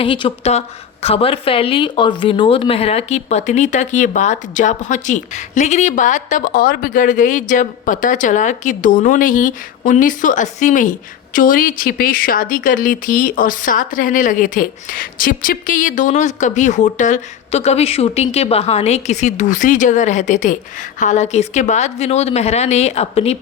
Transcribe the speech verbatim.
नहीं छुपता। खबर फैली और विनोद मेहरा की पत्नी तक ये बात जा पहुंची। लेकिन ये बात तब और बिगड़ गई जब पता चला कि दोनों ने ही उन्नीस सौ अस्सी में ही चोरी छिपे शादी कर ली थी और साथ रहने लगे थे। छिप छिप के ये दोनों कभी होटल तो कभी शूटिंग के बहाने किसी दूसरी जगह रहते थे। हालांकि इसके बाद विनोद मेहरा ने अपनी